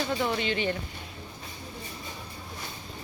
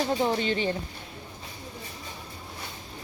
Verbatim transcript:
Bu tarafa doğru yürüyelim.